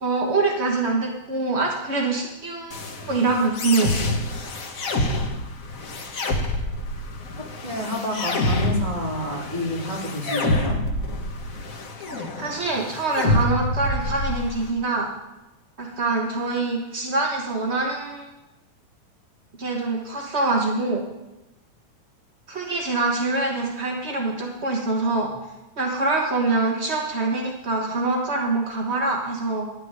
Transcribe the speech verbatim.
어 올해까지는 안 됐고 아직 그래도 식규 일하고 있긴 해요. 어떻게 하다가 간호사 일을 하게 되신 거예요? 사실 처음에 간호학과를 가게 된 계기가 약간 저희 집안에서 원하는 게 좀 컸어가지고 크게 제가 진로에 대해서 갈피를 못 잡고 있어서 그냥 그럴 거면 취업 잘 되니까 간호학과를 한번 가봐라 해서